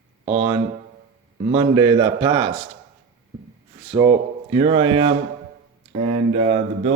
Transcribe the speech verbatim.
on Monday that passed. So here I am, and uh, the bill